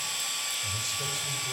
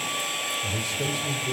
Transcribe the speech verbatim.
And his face was